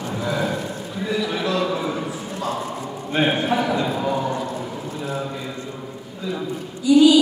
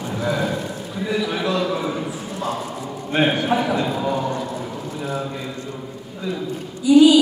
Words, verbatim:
네. 근데 저희가 그 수도 많고. 네. 하니까 어, 분야에 좀 이미